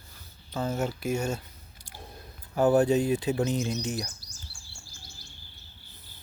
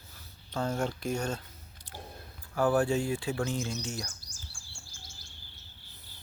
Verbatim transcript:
ਤਾਂ ਕਰਕੇ ਫਿਰ ਆਵਾਜਾਈ ਇੱਥੇ ਬਣੀ ਰਹਿੰਦੀ ਆ।